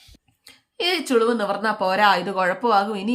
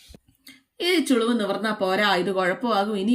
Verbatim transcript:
ഈ ചുളിവ് നിവർന്നാൽ പോരാ, ഇത് കുഴപ്പമാകും. ഇനി